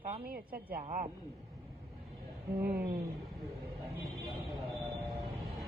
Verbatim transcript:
சாமி வச்சாச்சா? ம்